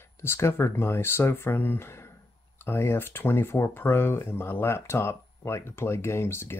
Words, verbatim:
Discovered my Sofren I F twenty-four Pro and my laptop like to play games together.